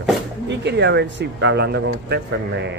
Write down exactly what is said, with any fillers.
Y quería ver si hablando con usted pues me